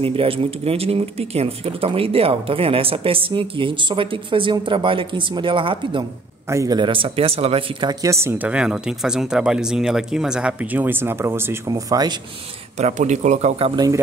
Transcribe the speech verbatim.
embreagem muito grande nem muito pequeno, fica do tamanho ideal, tá vendo? Essa pecinha aqui, a gente só vai ter que fazer um trabalho aqui em cima dela rapidão. Aí, galera, essa peça ela vai ficar aqui assim, tá vendo? Eu tenho que fazer um trabalhozinho nela aqui, mas é rapidinho, eu vou ensinar pra vocês como faz, pra poder colocar o cabo da embreagem.